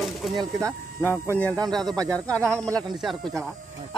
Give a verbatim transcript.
को ñel kita na ko ñel dan ra bajar ko ana mala tan si ar ko chala